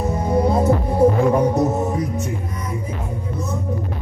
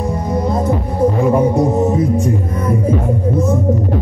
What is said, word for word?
Album D J